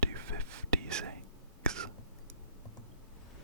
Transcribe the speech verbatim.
to fifty-six.